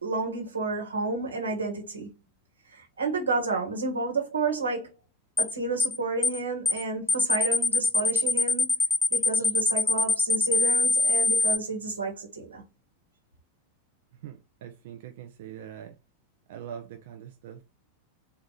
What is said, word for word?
longing for home and identity. And the gods are always involved, of course, like Athena supporting him and Poseidon just punishing him because of the Cyclops incident and because he dislikes Athena. I think I can say that I I love the kind of stuff.